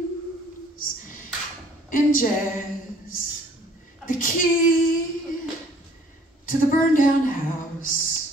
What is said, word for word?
in jazz, the key to the burned down house.